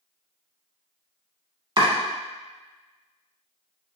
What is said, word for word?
(no speech)